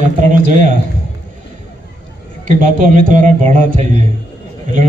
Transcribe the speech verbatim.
યાત્રામાં જોયા કે બાપુ અમે તમારા ભાણા થઈએ એટલે